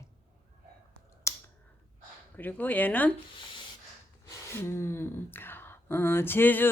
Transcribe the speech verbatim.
그리고 얘는 음, 어, 제주